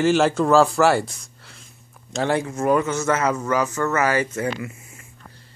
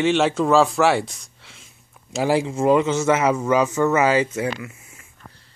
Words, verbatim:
really like the rough rides. I like roller coasters that have rougher rides and